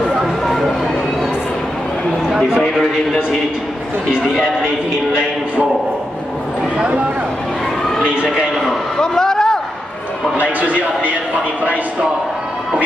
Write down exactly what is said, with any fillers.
The favorite in this heat is the athlete in lane four. Lisa Keileman. Wat lijkt zoals die atleet van die vrijstaat.